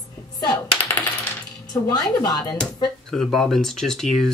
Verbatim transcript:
So, to wind a bobbin... So the bobbins just use